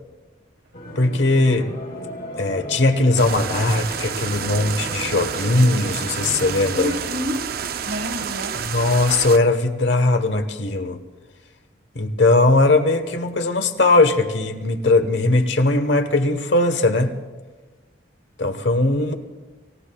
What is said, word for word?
Porque é, tinha aqueles almanacs, aquele monte de joguinhos, não sei se você lembra. Uhum. Lembro. Nossa, eu era vidrado naquilo. Então era meio que uma coisa nostálgica, que me, tra- me remetia a uma, uma época de infância, né? Então foi um.